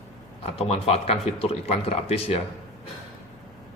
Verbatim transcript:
atau manfaatkan fitur iklan gratis ya.